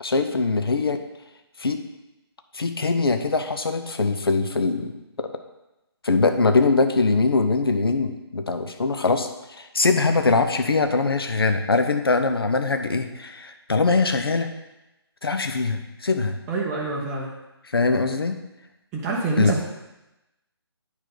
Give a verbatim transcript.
شايف إن هي في في كيميا كده حصلت في ال في ال في ال في الباك ما بين الباك اليمين والوينج اليمين بتاع برشلونة. خلاص سيبها ما تلعبش فيها طالما هي شغالة. عارف انت انا مع منهج ايه؟ طالما هي شغالة ما تلعبش فيها، سيبها. ايوه ايوه فعلا. فاهم قصدي؟ انت عارف هي لا. نزل